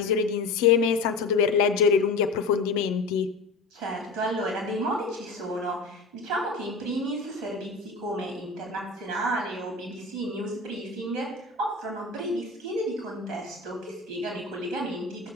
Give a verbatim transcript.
visione d'insieme senza dover leggere lunghi approfondimenti? Certo, allora dei modi ci sono. Diciamo che in primis servizi come Internazionale o B B C News Briefing offrono brevi schede di contesto che spiegano i collegamenti